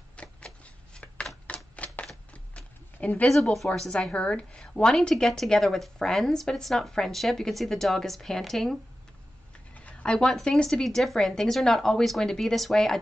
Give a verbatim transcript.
Invisible forces, I heard. Wanting to get together with friends, but it's not friendship. You can see the dog is panting. I want things to be different. Things are not always going to be this way. I